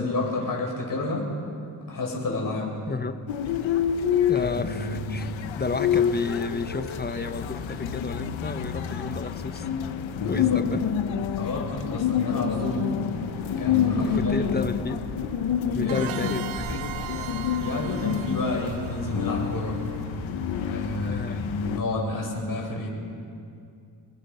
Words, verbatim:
دي اكتر حاجه افتكرها حصه الالعاب. ده الواحد كان بي بيشوفها هي موجوده في الجدول امتى ويروح اليوم ده مخصوص ويستنى. اه استنى على طول. كنت ايه بتعمل فيه؟ بتعمل فيها ايه؟ يعني كان في بقى ايه ننزل نلعب كوره، نقعد نقسم بقى فريق